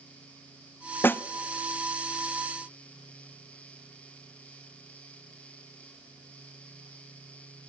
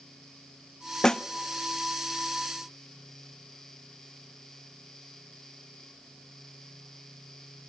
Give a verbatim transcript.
(no speech)